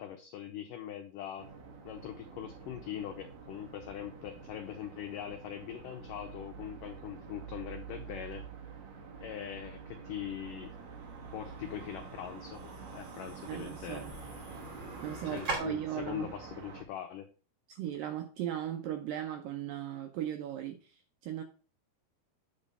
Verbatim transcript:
verso le dieci e mezza un altro piccolo spuntino che comunque sarebbe, sarebbe sempre ideale fare bilanciato, comunque anche un frutto andrebbe bene, e che ti porti poi fino a pranzo, e a pranzo ovviamente non so, non so, il io secondo la, pasto principale. sì, la mattina ho un problema con, eh, con gli odori, cioè non,